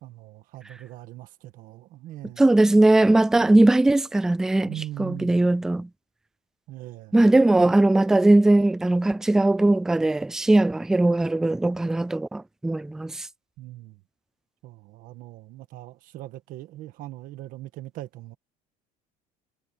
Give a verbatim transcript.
あの、ハードルがありますけど、えそうですね。またにばいですからね、え、う飛行機でん、言うと。ええ、まあでも、あの、また全然、あの、か、違う文化で視野が広がるのかなとは思います。うん、そう、あの、また調べて、あの、いろいろ見てみたいと思